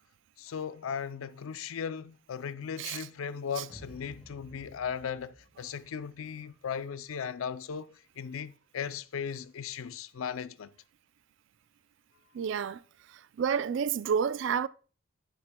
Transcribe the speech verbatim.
So, and crucial uh, regulatory frameworks need to be added, uh, security, privacy, and also in the airspace issues management. Yeah, where these drones have